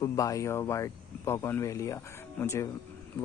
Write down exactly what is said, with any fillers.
buy a white Bougainvillea. मुझे